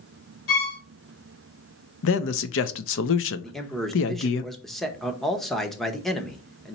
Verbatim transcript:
Then the suggested solution, the emperor's the idea was beset on all sides by the enemy.